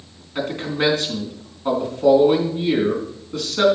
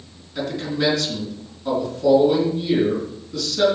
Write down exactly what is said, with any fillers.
At the commencement of the following year, the